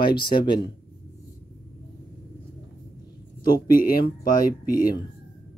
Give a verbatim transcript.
five seven two p m five p m